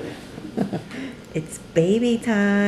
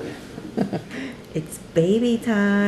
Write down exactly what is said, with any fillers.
It's baby time.